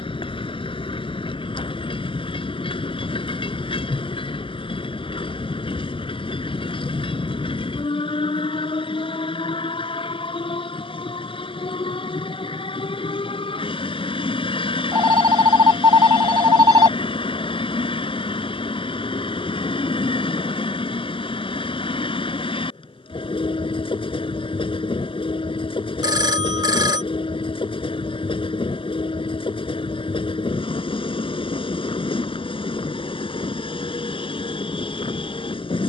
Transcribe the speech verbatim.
(no speech)